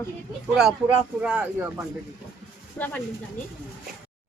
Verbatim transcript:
Pura-pura pura ya pandai. Pura pandai jane.